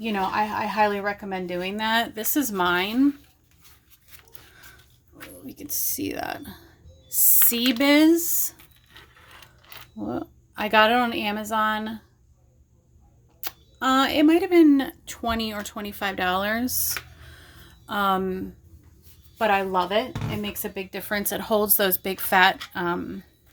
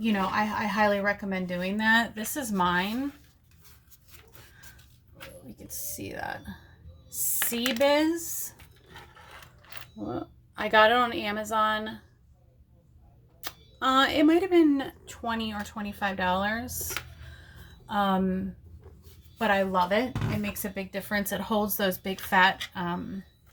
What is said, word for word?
you know, I, I highly recommend doing that. This is mine. We can see that. Seabiz. Well, I got it on Amazon. Uh, it might have been twenty or twenty-five dollars. Um, but I love it. It makes a big difference. It holds those big fat um,